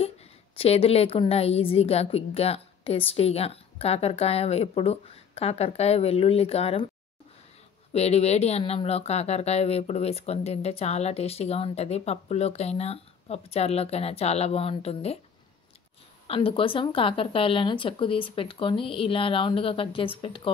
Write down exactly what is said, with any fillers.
చేదు లేకుండా ఈజీగా క్విక్గా టేస్టీగా కాకరకాయ వేపుడు, కాకరకాయ వెల్లుల్లి కారం. వేడి వేడి అన్నంలో కాకరకాయ వేపుడు వేసుకొని తింటే చాలా టేస్టీగా ఉంటుంది. పప్పులోకైనా పప్పుచారులోకైనా చాలా బాగుంటుంది. అందుకోసం కాకరకాయలను చెక్కు తీసి పెట్టుకొని ఇలా రౌండ్గా కట్ చేసి పెట్టుకో